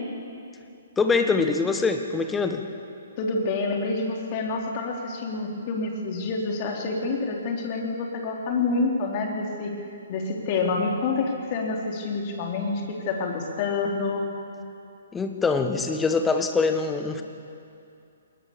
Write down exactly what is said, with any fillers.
Tô bem, Tamires. E você? Como é que anda? Tudo bem, lembrei de você. Nossa, eu estava assistindo um filme esses dias, eu já achei bem interessante. Eu lembro que você gosta muito, né, desse, desse tema. Me conta o que que você anda assistindo ultimamente, o que que você está gostando. Então, esses dias eu tava escolhendo um, um